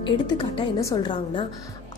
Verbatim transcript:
எடுத்துக்காட்டாக என்ன சொல்கிறாங்கன்னா,